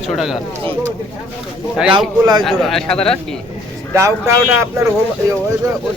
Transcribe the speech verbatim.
ছোট টাকা ডাউকুলা জোড়া আর সাদাটা কি ডাউকটা ওটা আপনার হোম ওই